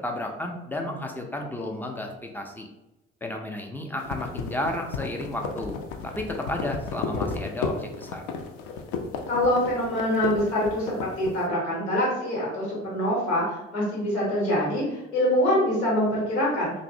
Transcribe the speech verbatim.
tabrakan dan menghasilkan gelombang gravitasi. Fenomena ini akan makin jarang seiring waktu, tapi tetap ada selama masih ada objek besar. Kalau fenomena besar itu seperti tabrakan galaksi atau supernova masih bisa terjadi, ilmuwan bisa memperkirakan